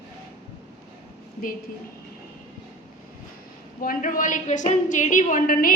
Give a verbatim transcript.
देती वंडर वाल equation JD wonder ने